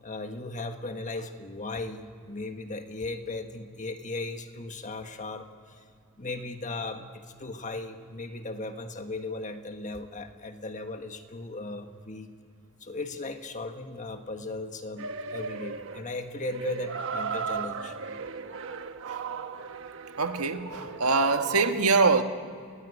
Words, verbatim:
Uh, you have to analyze why. Maybe the A I pathing A I is too sharp, sharp. Maybe the it's too high. Maybe the weapons available at the level at the level is too uh, weak. So it's like solving uh, puzzles um, every day, and I actually enjoy that mental challenge. Okay. Uh, same here.